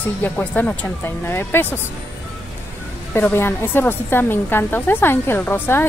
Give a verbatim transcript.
Sí, ya cuestan ochenta y nueve pesos. Pero vean, ese rosita me encanta. Ustedes saben que el rosa